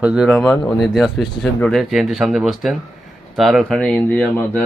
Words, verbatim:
ফজলুর রহমান, উনি দিনাজপুর স্টেশন রোডে ট্রেনটির সামনে বসতেন। তার ওখানে ইন্দিরা মাদার